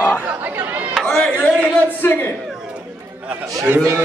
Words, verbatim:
All right, you ready? Let's sing it.